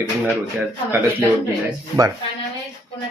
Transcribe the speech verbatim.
त्या कागद लेआउट दिलाय. बरं.